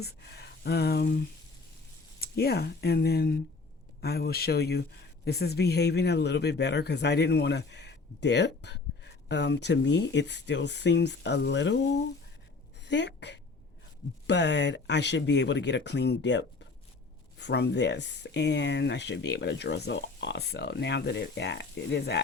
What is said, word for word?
Um, yeah, and then I will show you. This is behaving a little bit better because I didn't want to dip. Um, to me, it still seems a little thick, but I should be able to get a clean dip from this, and I should be able to drizzle also now that it, at, it is at